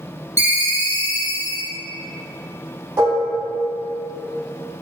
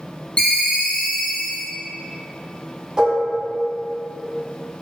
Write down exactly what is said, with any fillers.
(no speech)